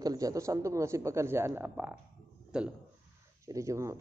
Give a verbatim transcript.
kerja, terus antum ngasih pekerjaan apa? Betul. Jadi cuma